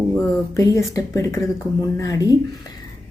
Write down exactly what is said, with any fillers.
பெரிய ஸ்டெப் எடுக்கிறதுக்கு முன்னாடி